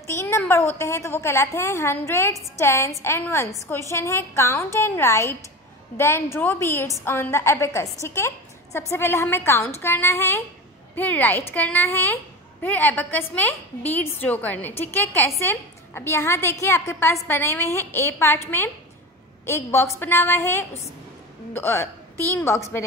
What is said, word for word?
तीन नंबर होते हैं तो वो कहलाते हैं hundreds, tense and once. Question है count and right then draw beads on the abacus. ठीक है, सबसे पहले हमें काउंट करना है, फिर राइट करना है, फिर एबेकस में बीड्स ड्रॉ करने। ठीक है, कैसे? अब यहाँ देखिए आपके पास बने हुए हैं ए पार्ट में एक बॉक्स बना हुआ है, उस तीन बॉक्स बने